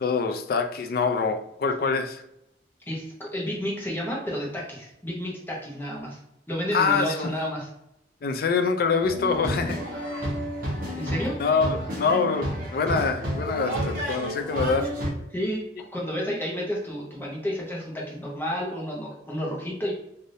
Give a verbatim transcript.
Todos taquis, no, bro. ¿Cuál, cuál es? Es, el Big Mix se llama, pero de Takis. Big Mix Takis nada más. Lo venden en el Ah, Oxxo nada más. en serio, nunca lo he visto. ¿En serio? No, no, bro. Buena, buena información que me das. Sí, cuando ves ahí, ahí metes tu, tu manita y sacas un taquis normal, uno, no- uno rojito y